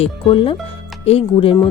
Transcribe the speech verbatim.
Check করলাম। এই গুড়ের মধ্যে